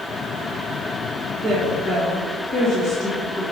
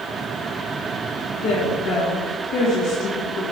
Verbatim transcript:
There we go. Here's a steep